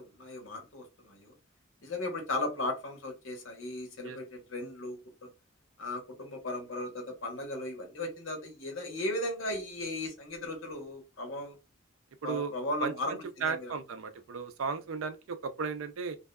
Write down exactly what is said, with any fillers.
ఉన్నాయో, మారుతూ వస్తున్నాయో, నిజంగా ఇప్పుడు చాలా ప్లాట్‌ఫార్మ్స్ వచ్చేసాయి. యెస్. సెలబ్రిటీ ట్రెండ్‌లు, కుటు ఆహ్, కుటుంబ పరంపరలు, తర్వాత పండగలు ఇవన్నీ వచ్చిన తర్వాత ఏదా ఏ విధంగా ఈ ఈ సంగీత రుచులు ప్రభావం ఇప్పుడు ఆహ్, ప్రభావంలో మంచి మంచి మార్పులు చెందాయి ప్లాట్‌ఫార్మ్స్ మీరనుకుంటున్నారు? అన్నమాట. ఇప్పుడు సాంగ్స్ వినడానికి ఒకప్పుడేంటంటే